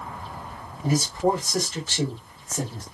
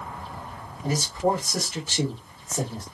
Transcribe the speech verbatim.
And his poor sister too, said Miss